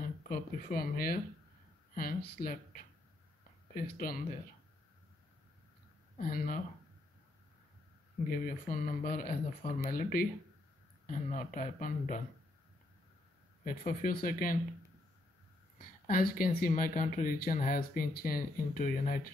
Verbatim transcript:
copy from here and select, paste on there, and now give your phone number as a formality, and now type on done. Wait for a few seconds. As you can see, my country region has been changed into United